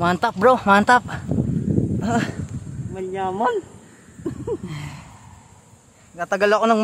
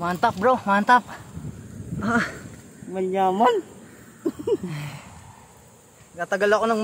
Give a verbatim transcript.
Mantap bro, mantap. Ah, manyaman. Natagal ako ng